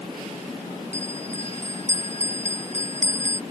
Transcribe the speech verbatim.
(no speech)